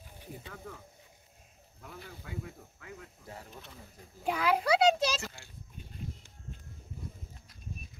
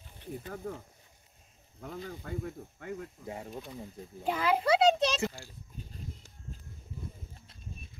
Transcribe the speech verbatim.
జారిపోతుంది